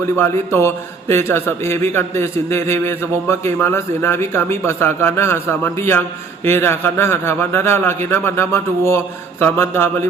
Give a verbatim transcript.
บริวาริโตเตจัสสเพภิกันเตสินเทเทเวสมมะเกมาลเสนาภิกามิปัสสาการนะหาสามันทิยังเอตาคันนะหาถาพันธะลาเกนะมันธรรมตุโวสามันตาบริ